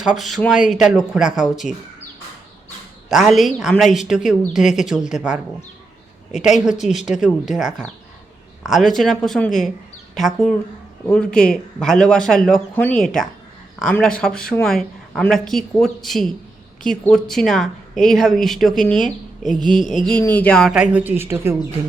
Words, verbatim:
সব সময় এটা লক্ষ্য রাখা উচিত, তাহলেই আমরা ইষ্টকে ঊর্ধ্বে রেখে চলতে পারবো। এটাই হচ্ছে ইষ্টকে ঊর্ধ্বে রাখা। আলোচনা প্রসঙ্গে ঠাকুরকে ভালোবাসার লক্ষণই এটা। আমরা সব সময় আমরা কি করছি কি করছি না এইভাবে ইষ্টকে নিয়ে এগিয়ে এগিয়ে নিয়ে যাওয়াটাই হচ্ছে ইষ্টকে ঊর্ধ্বে